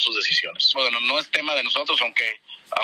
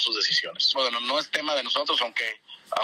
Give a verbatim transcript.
sus decisiones. Bueno, no es tema de nosotros, aunque